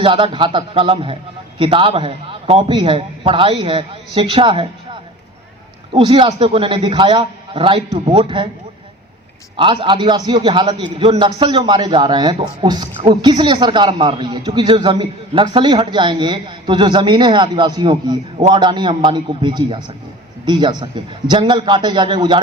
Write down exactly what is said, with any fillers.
ज्यादा घातक कलम है, किताब है, कॉपी है, पढ़ाई है, शिक्षा है। उसी रास्ते को उन्होंने दिखाया। राइट टू वोट है। आज आदिवासियों की हालत ये, जो नक्सल जो मारे जा रहे हैं तो उस किस लिए सरकार मार रही है? क्योंकि जो जमीन नक्सली हट जाएंगे तो जो जमीनें हैं आदिवासियों की वो अडानी अंबानी को बेची जा सके, दी जा सके, जंगल काटे जाके उजाड़े